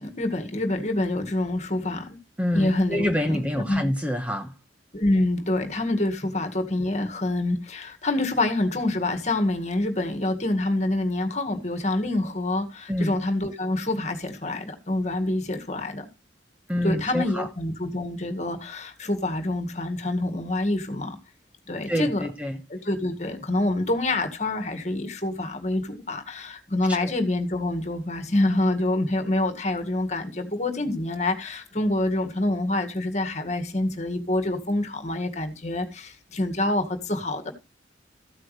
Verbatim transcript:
日本日本日本有这种书法也嗯，很流行。对，日本人里边有汉字哈。嗯，对，他们对书法作品也很他们对书法也很重视吧。像每年日本要定他们的那个年号，比如像令和这种，嗯。他们都是要用书法写出来的，用软笔写出来的。对，嗯，他们也真好。很注重这个书法这种传传统文化艺术嘛。对，这对个对对。呃，对对对，可能我们东亚圈儿还是以书法为主吧。可能来是。这边之后，你就会发现就没有没有太有这种感觉。不过近几年来，中国的这种传统文化也确实在海外掀起了一波这个风潮嘛，也感觉挺骄傲和自豪的。